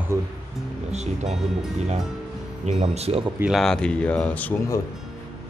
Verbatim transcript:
hơn, xi to hơn bụng Pila, nhưng nằm sữa của Pila thì uh, xuống hơn.